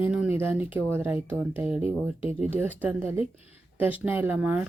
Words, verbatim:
ಏನು ನಿಧಾನಕ್ಕೆ ಹೋದ್ರಾಯ್ತು ಅಂತ ಹೇಳಿ ಹೊರಟಿದ್ವಿ. ದೇವಸ್ಥಾನದಲ್ಲಿ ದರ್ಶನ ಎಲ್ಲ ಮಾಡಿ